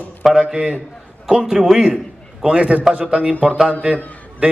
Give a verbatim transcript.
para que contribuir con este espacio tan importante